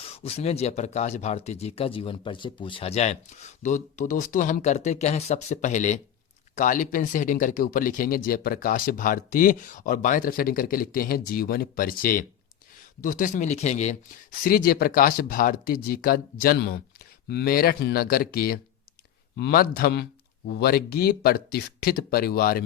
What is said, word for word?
उसमें जयप्रकाश भारती जी का जीवन परिचय पूछा जाए। दो तो दोस्तों हम करते क्या है, सबसे पहले काली पेन से हेडिंग करके ऊपर लिखेंगे जयप्रकाश भारती और बाएं तरफ से हेडिंग करके लिखते हैं जीवन परिचय। दोस्तों इसमें लिखेंगे श्री जयप्रकाश भारती जी का जन्म मेरठ नगर के मध्यम वर्गीय प्रतिष्ठित परिवार